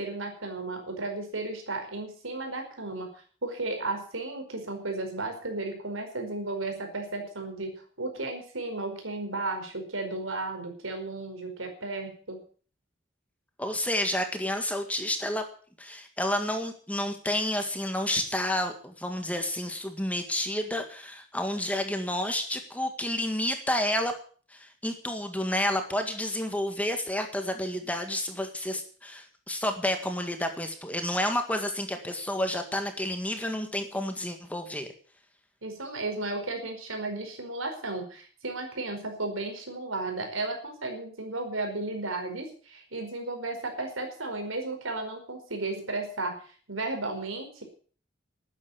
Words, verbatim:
na cama, o travesseiro está em cima da cama, porque assim que são coisas básicas, ele começa a desenvolver essa percepção de o que é em cima, o que é embaixo, o que é do lado, o que é longe, o que é perto. Ou seja, a criança autista, ela, ela não, não tem, assim, não está, vamos dizer assim, submetida a um diagnóstico que limita ela em tudo, né? Ela pode desenvolver certas habilidades se você souber como lidar com isso. Não é uma coisa assim que a pessoa já está naquele nível e não tem como desenvolver. Isso mesmo, é o que a gente chama de estimulação. Se uma criança for bem estimulada, ela consegue desenvolver habilidades e desenvolver essa percepção. E mesmo que ela não consiga expressar verbalmente,